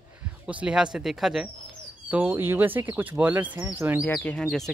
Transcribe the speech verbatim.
उस लिहाज से देखा जाए तो यूएसए के कुछ बॉलर्स हैं जो इंडिया के हैं, जैसे